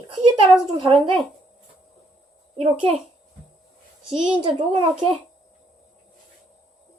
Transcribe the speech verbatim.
크기에 따라서 좀 다른데 이렇게 진짜 조그맣게